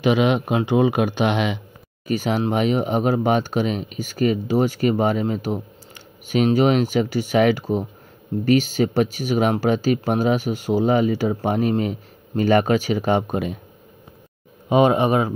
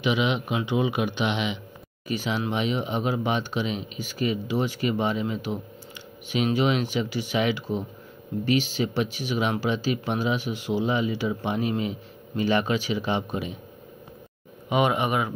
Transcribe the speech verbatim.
तरह कंट्रोल करता है। किसान भाइयों, अगर बात करें इसके डोज के बारे में तो सिंजो इंसेक्टिसाइड को बीस से पच्चीस ग्राम प्रति पंद्रह से सोलह लीटर पानी में मिलाकर छिड़काव करें। और अगर